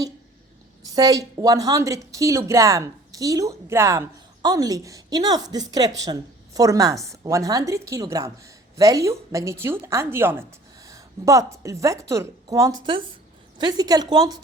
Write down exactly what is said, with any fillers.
say one hundred kilogram, kilogram, only enough description for mass, one hundred kilogram, value, magnitude, and unit. But vector quantities, physical quantities,